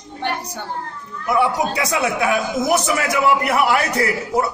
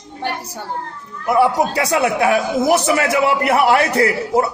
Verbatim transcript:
और आपको कैसा लगता है वो समय जब आप यहाँ आए थे और